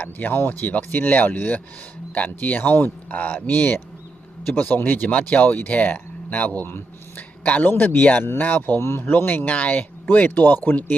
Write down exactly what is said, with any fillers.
การที่เฮาฉีดวัคซีนแล้วหรือการที่เฮาอ่ามีจุดประสงค์ที่จะมาเที่ยวอีแท้นะครับผมการลงทะเบียนนะครับผมลงง่ายๆด้วยตัวคุณเอ